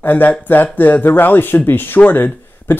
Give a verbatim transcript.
and that, that the, the rally should be shorted,